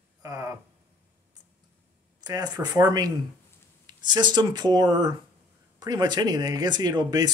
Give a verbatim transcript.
uh, fast performing system for pretty much anything. I guess, you know, basically